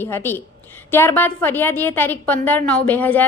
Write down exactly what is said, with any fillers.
હતી। ત્યારબાદ ફરિયાદીએ તારીખ પંદર નવ બે હજાર